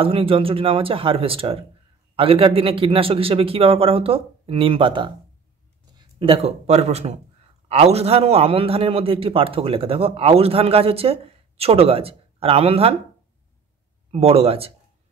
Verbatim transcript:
আধুনিক যন্ত্রটির নাম হচ্ছে হারভেস্টার। আগেরকার দিনে কীটনাশক হিসেবে কী ব্যবহার করা হতো? নিম পাতা। দেখো পরের প্রশ্ন, আউশ ধান ও আমন ধানের মধ্যে একটি পার্থক্য লেখা। দেখো আউশ ধান গাছ হচ্ছে ছোট গাছ আর আমন ধান বড় গাছ।